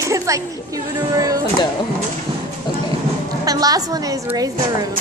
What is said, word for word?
It's like keep it a roof. No. Okay. And last one is raise the roof.